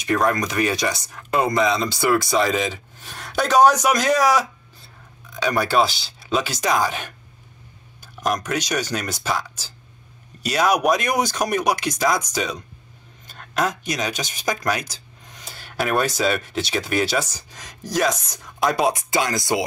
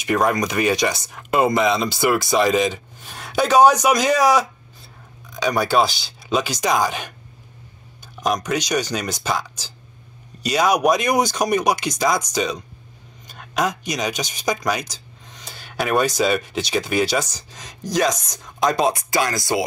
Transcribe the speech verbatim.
Should be arriving with the V H S. Oh man, I'm so excited. Hey guys, I'm here! Oh my gosh, Lucky's dad. I'm pretty sure his name is Pat. Yeah, why do you always call me Lucky's dad still? Ah, uh, you know, just respect, mate. Anyway, so, did you get the V H S? Yes, I bought Dinosaur.